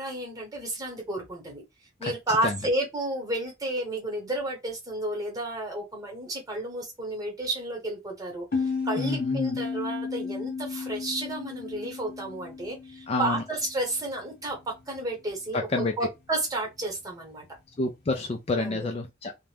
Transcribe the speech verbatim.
ఏంటంటే విశ్రాంతి కోరుకుంటది. మీరు ఖచ్చితంగా. కాసేపు వెళ్తే మీకు నిద్ర పట్టేస్తుందో, లేదా ఒక మంచి కళ్ళు మూసుకొని మెడిటేషన్‌లోకెళ్ళిపోతారు. హ్మ్. కళ్ళిప్పిన హ్మ్. తర్వాత ఎంత ఫ్రెష్‌గా మనం రిలీఫ్ అవుతాము అంటే, అవును. పాత స్ట్రెస్‌ని అంతా పక్కన పెట్టేసి, పక్కన ఒక పెట్టి. కొత్త స్టార్ట్ చేస్తామనమాట. సూపర్! సూపర్ అండి అది. అసలు. చ